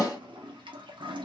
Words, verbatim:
(no speech)